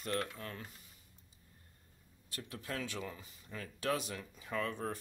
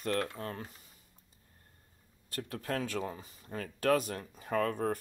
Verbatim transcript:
the um, tip the pendulum, and it doesn't. However, if